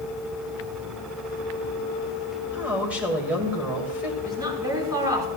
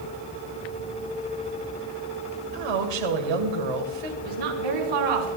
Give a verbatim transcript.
Ouch, shall a young girl fit? It's not very far off.